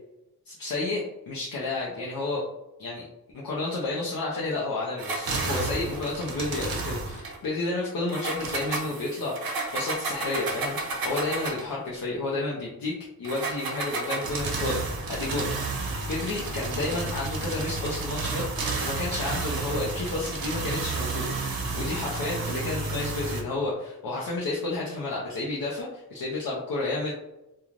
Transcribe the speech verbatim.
سيء مش كلاعب يعني، هو يعني مقارنة بأي نص ملعب تاني لا هو عالمي، بس هو سيء مقارنة ببيلدي قبل كده. بيلدي دايما في كل الماتشات بتلاقي منه بيطلع باصات سحرية فاهم، هو دايما بيتحرك الفريق، هو دايما بيديك يودي مهاجم قدام جول الكورة ادي جول. بيلدي كان دايما عنده كذا ميس باص في الماتش ده، ما كانش عنده اللي هو الكي باص دي ما كانتش موجودة، ودي حرفيا اللي كانت نايس بيلدي ان هو هو حرفيا بتلاقيه في كل حته في الملعب، بتلاقيه بيدافع، بتلاقيه بيطلع بالكورة يعمل